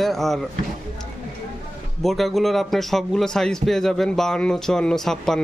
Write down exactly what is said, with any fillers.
আর বোরকাগুলোর আপনার সবগুলো সাইজ পেয়ে যাবেন বাহান্ন, চুয়ান্ন, ছাপ্পান্ন।